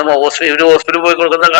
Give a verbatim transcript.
hospital ഹോസ്പിറ്റലിൽ പോയി കൊടുക്കുന്ന